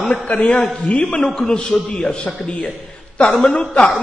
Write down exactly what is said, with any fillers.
ਧਨ ਕਰਿਆ ਹੀ ਮਨੁੱਖ ਨੂੰ ਸੋਝੀ ਆ ਸਕਦੀ ਹੈ। ਧਰਮ ਨੂੰ ਧਾਰਨ